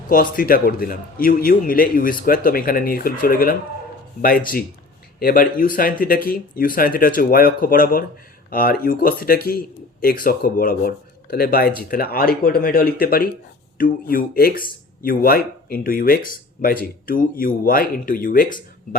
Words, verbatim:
Cos theta করে দিলাম, you you মিলে ইউ স্কোয়ার, তো আমি এখানে নিয়ে চলে গেলাম বাই জি। এবার ইউ সাইন থিটা কি, ইউ সাইন থিটা হচ্ছে ওয়াই অক্ষ বরাবর, আর ইউ কস থিটা কি এক্স অক্ষ বরাবর, তাহলে বাই জি। তাহলে আর ইকুয়াল টু আমি এটাও লিখতে পারি to you X U Y into you x by G, to you Y into you x